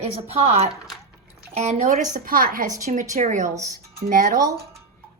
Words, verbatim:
is a pot, and notice the pot has two materials, metal